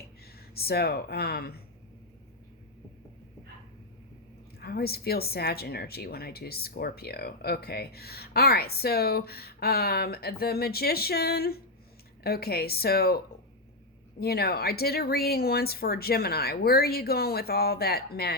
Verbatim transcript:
So, um, I always feel Sag energy when I do Scorpio. Okay. All right. So, um, the Magician. Okay. So, you know, I did a reading once for Gemini. Where are you going with all that magic?